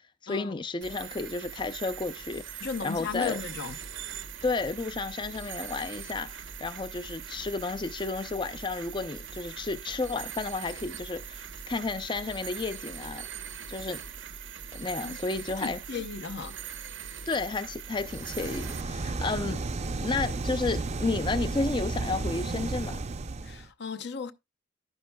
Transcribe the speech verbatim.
所以你实际上可以就是开车过去，就然后在那种对路上山上面玩一下，然后就是吃个东西，吃个东西晚上如果你就是吃吃晚饭的话，还可以就是看看山上面的夜景啊，就是那样，所以就还惬意的哈。对，还还挺惬意。嗯，那就是你呢？你最近有想要回深圳吗？哦，其实我